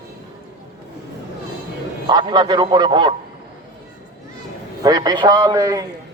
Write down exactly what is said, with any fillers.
আট লাখের উপরে ভোট। এই বিশাল এই